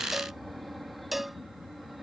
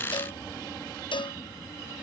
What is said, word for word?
(no speech)